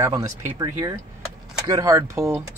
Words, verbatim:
grab on this paper here. It's a good hard pull.